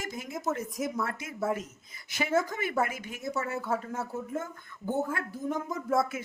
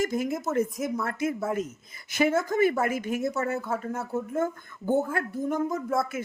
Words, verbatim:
ভেঙে পড়েছে মাটির বাড়ি। সেরকমই বাড়ি ভেঙে পড়ার ঘটনা ঘটল গোঘাট দু নম্বর ব্লকের